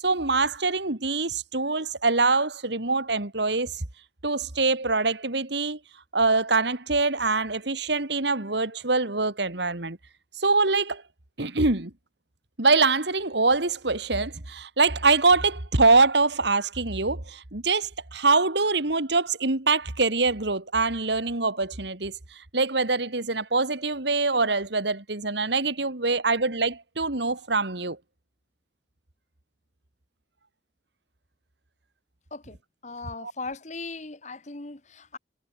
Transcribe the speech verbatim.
So mastering these tools allows remote employees to stay productivity, uh, connected and efficient in a virtual work environment. So like while answering all these questions, like I got a thought of asking you, just how do remote jobs impact career growth and learning opportunities, like whether it is in a positive way or else whether it is in a negative way. I would like to know from you. Okay. Uh, firstly, I think